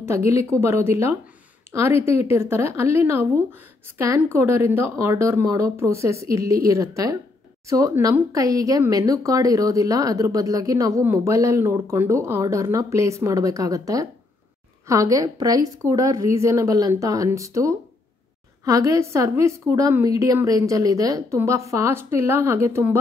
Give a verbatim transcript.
ತೆಗಿಲಿಕ್ಕೂ ಬರೋದಿಲ್ಲ, ಆ ರೀತಿ ಇಟ್ಟಿರ್ತಾರೆ. ಅಲ್ಲಿ ನಾವು ಸ್ಕ್ಯಾನ್ ಕೋಡರಿಂದ ಆರ್ಡರ್ ಮಾಡೋ ಪ್ರೋಸೆಸ್ ಇಲ್ಲಿ ಇರುತ್ತೆ. ಸೊ ನಮ್ಮ ಕೈಗೆ ಮೆನು ಕಾರ್ಡ್ ಇರೋದಿಲ್ಲ, ಅದ್ರ ಬದಲಾಗಿ ನಾವು ಮೊಬೈಲಲ್ಲಿ ನೋಡಿಕೊಂಡು ಆರ್ಡರ್ನ ಪ್ಲೇಸ್ ಮಾಡಬೇಕಾಗತ್ತೆ. ಹಾಗೆ ಪ್ರೈಸ್ ಕೂಡ ರೀಸನಬಲ್ ಅಂತ ಅನಿಸ್ತು. ಹಾಗೆ ಸರ್ವಿಸ್ ಕೂಡ ಮೀಡಿಯಂ ರೇಂಜಲ್ಲಿದೆ, ತುಂಬ ಫಾಸ್ಟ್ ಇಲ್ಲ ಹಾಗೆ ತುಂಬ